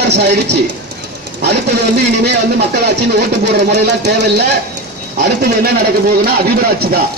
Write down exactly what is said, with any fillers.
ஆயிடுச்சு. அடுத்தது வந்து இனிமே வந்து மக்களாட்சின்னு ஓட்டு போடுற முறையெல்லாம் தேவையில்லை. அடுத்தது என்ன நடக்க போகுதுன்னா அதிபராட்சி தான்.